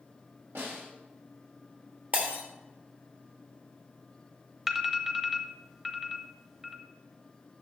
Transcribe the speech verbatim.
(no speech)